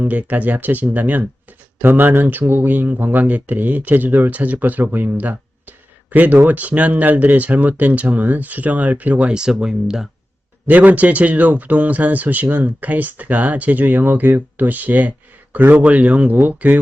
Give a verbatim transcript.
개까지 합쳐진다면 더 많은 중국인 관광객들이 제주도를 찾을 것으로 보입니다. 그래도 지난 날들의 잘못된 점은 수정할 필요가 있어 보입니다. 네 번째 제주도 부동산 소식은 카이스트가 제주 영어교육도시의 글로벌 연구 교육